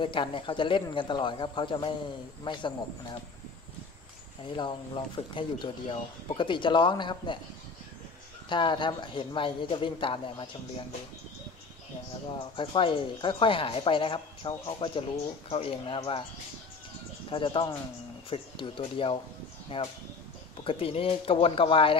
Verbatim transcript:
ด้วยกันเนี่ยเขาจะเล่นกันตลอดครับเขาจะไม่ไม่สงบนะครับอันนี้ลองลองฝึกให้อยู่ตัวเดียวปกติจะร้องนะครับเนี่ยถ้าถ้าเห็นไมค์นี้จะวิ่งตามเนี่ยมาชำเลืองดูเนี่ยแล้วก็ค่อยๆค่อยๆหายไปนะครับเขาเขาก็จะรู้เขาเองนะครับว่าเขาจะต้องฝึกอยู่ตัวเดียวนะครับปกตินี่กระวนกระวายนะ